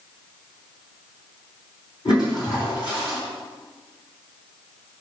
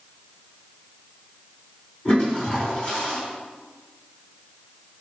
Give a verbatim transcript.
(no speech)